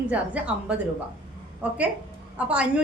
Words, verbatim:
Charge അമ്പത് രൂപ. Okay, അപ്പോൾ അഞ്ഞൂറ്റി